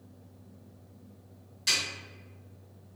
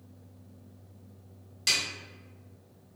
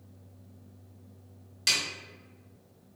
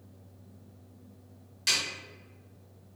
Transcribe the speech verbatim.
(no speech)